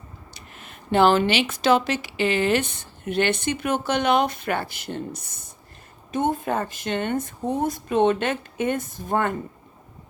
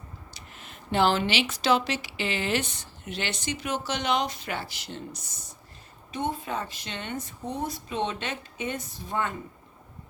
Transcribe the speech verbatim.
Now next topic is reciprocal of fractions. Two fractions whose product is one